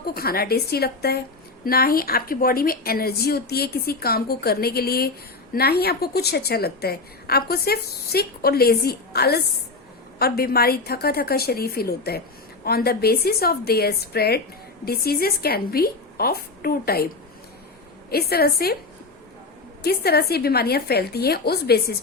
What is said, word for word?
आपको खाना टेस्टी लगता है, ना ही आपकी बॉडी में एनर्जी होती है किसी काम को करने के लिए, ना ही आपको कुछ अच्छा लगता है। आपको सिर्फ सिक और लेजी, आलस और बीमारी, थका थका शरीर फील होता है। On the basis of their spread, diseases can be of to type. इस तरह से किस तरह से बीमारियां फैलती हैं उस बेसिस